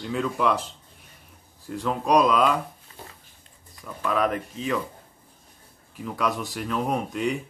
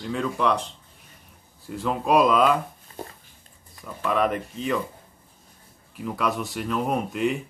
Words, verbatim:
Primeiro passo, vocês vão colar essa parada aqui, ó, que no caso vocês não vão ter.